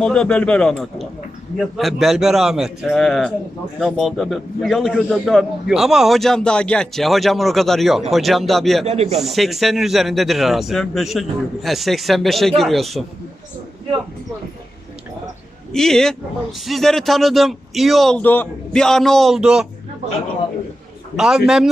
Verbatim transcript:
Malda Belber Ahmet var. He, Belber Ahmet. He. Malda Yalıköy'de daha yok. Ama hocam daha genç ya. Hocamın o kadar yok. Hocam da bir seksenin üzerindedir herhalde. seksen beşe giriyoruz. He, seksen beşe giriyorsun. İyi. Sizleri tanıdım. İyi oldu. Bir anı oldu. Abi memnun